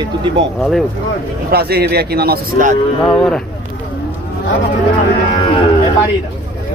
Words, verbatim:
Tudo de bom. Valeu. Um prazer rever aqui na nossa cidade. Da hora. É parida.